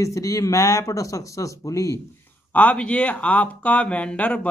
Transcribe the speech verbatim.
तीसरी mapped successfully. अब ये आपका वेंडर